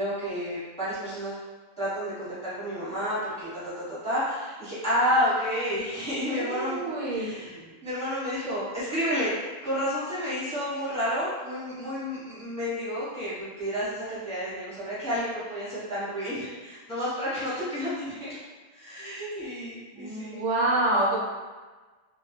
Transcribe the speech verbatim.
Veo que varias personas tratan de contactar con mi mamá porque ta, ta, ta, ta, ta. Dije: "Ah, okey". Y mi hermano Uy. mi hermano me dijo: "Escríbele". Con razón se me hizo muy raro, muy muy m mendigo que me pidieras esa cantidad de dinero. Sabía que alguien no podía ser tan ruin, nomás para que no te pidan dinero. Y y sí. Guau.